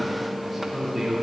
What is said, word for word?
Seperti